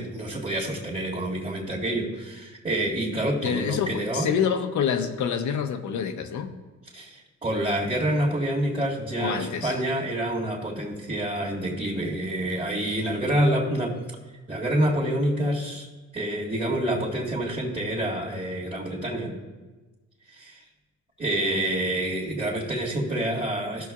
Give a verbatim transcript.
no se podía sostener económicamente aquello. Eh, y claro, todo Eh, lo Eso que fue- llegaba. se vino abajo con las, con las guerras napoleónicas, ¿no? Con las guerras napoleónicas O ya antes. España era una potencia en declive. Eh, ahí las guerras, la- na- las guerras napoleónicas, eh, digamos, la potencia emergente era eh, Gran Bretaña. Eh, Gran Bretaña siempre ha, ha